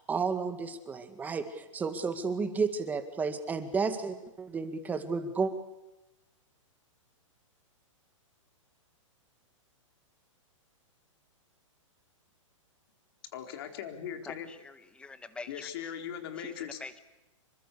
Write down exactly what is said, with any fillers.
all on display, right? So, so, so we get to that place, and that's important because we're going. Okay, I can't hear. Can it? You're in the matrix. Yeah, Sherry, you're in the matrix.